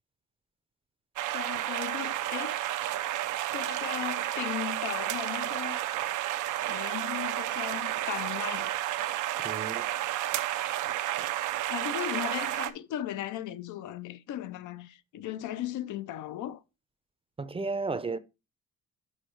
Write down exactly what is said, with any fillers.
定手同車，嗯，這個反麥。哦。啊，就是你那邊他一個人來的連住了，一個人的嘛，就再就是冰島哦。OK 啊，我覺得